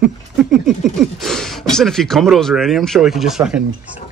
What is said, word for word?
I've seen a few Commodores already. I'm sure we could just fucking